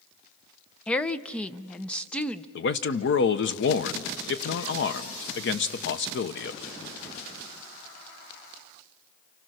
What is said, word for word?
Harry King and Stewed. The Western world is warned, if not armed, against the possibility of it.